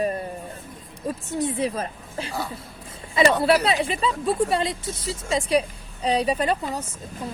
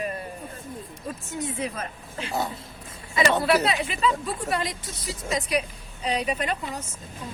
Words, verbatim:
euh, optimiser, voilà. Ah. Alors, on va pas, je ne vais pas beaucoup parler tout de suite parce que euh, il va falloir qu'on lance, qu'on